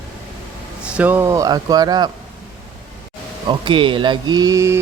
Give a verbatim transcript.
So, aku harap okey, lagi